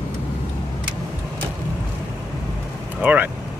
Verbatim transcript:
All right.